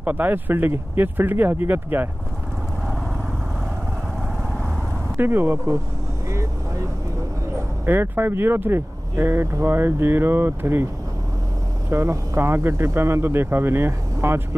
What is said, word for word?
पता है इस फील्ड की कि इस फील्ड की हकीकत क्या है। भी होगा आपको eight five zero three eight five zero three. चलो कहाँ की ट्रिप है मैंने तो देखा भी नहीं है। पाँच